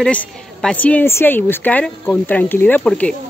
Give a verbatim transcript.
Es paciencia y buscar con tranquilidad, porque